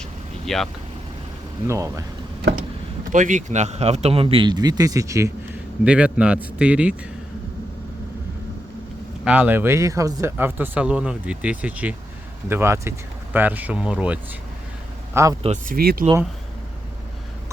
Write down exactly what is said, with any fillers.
як нове. По вікнах автомобіль дві тисячі дев'ятнадцятий рік, але виїхав з автосалону в дві тисячі двадцять першому році. Авто світло,